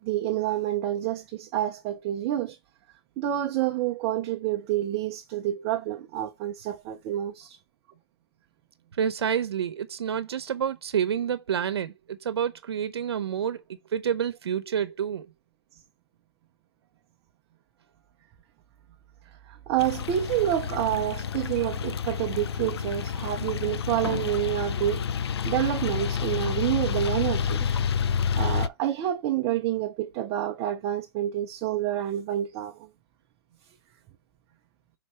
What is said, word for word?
the environmental justice aspect is used, those uh, who contribute the least to the problem often suffer the most. Precisely. It's not just about saving the planet, it's about creating a more equitable future too. Uh, speaking of uh, speaking of equitable futures, have you been following any of the developments in uh, renewable energy? Uh, I have been reading a bit about advancement in solar and wind power.